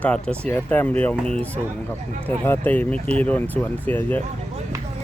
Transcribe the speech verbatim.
กาสจะเสียแต้มเดียวมีสูงครับแต่ถ้าเตะเมื่อกี้โดนสวนเสียเยอะ